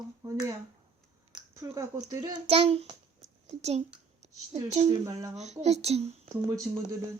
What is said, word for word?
언니야. 풀과 꽃들은 짠. 짠. 시들시들 말라가고 동물 친구들은